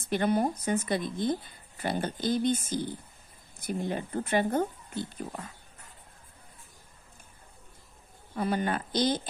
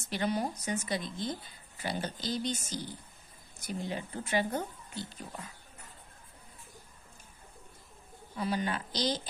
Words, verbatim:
Piramo since karigi triangle A B C similar to triangle P Q R. Amana A